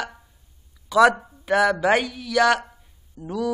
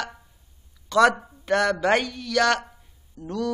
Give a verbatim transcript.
قد تبينوا